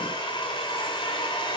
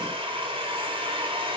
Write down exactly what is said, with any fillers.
(no speech)